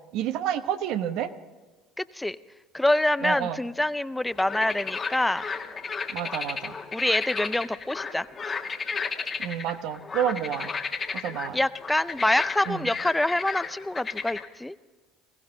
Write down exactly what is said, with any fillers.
일이 상당히 커지겠는데? 그치? 어, 그러려면 어. 등장인물이 많아야 되니까 맞아, 맞아. 우리 애들 몇 명 더 꼬시자. 응, 맞아. 끌어모아. 그래서 막, 약간 마약 사범 응. 역할을 할 만한 친구가 누가 있지?